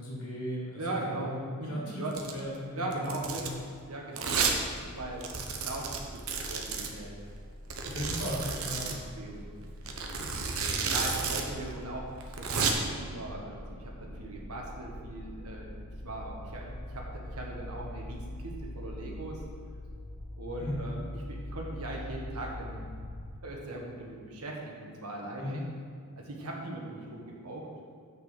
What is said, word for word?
zu gehen. Ja, genau. Kreativer zu werden. Ja, genau. Ja, genau. Weil darum ist es ich habe dann viel gebastelt, viel, äh, ich war, ich, hab, ich, hab, ich hatte dann auch eine riesen Kiste voller Legos und äh, ich, ich konnte mich eigentlich jeden Tag dann sehr gut damit beschäftigen, und zwar alleine. Also ich habe die wirklich gut gebraucht.